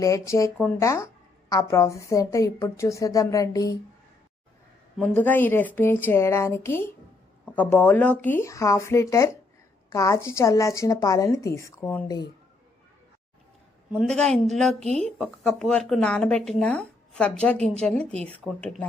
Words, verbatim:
Late చేయకుండా ఆ process ఏంటో ఇప్పుడు చూసేద్దాం రండి. ముందుగా ఈ రెసిపీని చేయడానికి ఒక బౌల్లోకి హాఫ్ లీటర్ కాచి చల్లార్చిన పాలని తీసుకోండి. ముందుగా ఇందులోకి ఒక కప్పు వరకు నానబెట్టిన సబ్జా గింజల్ని తీసుకుంటున్నాను.